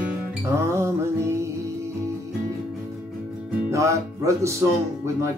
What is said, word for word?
harmony. Now, I wrote the song with my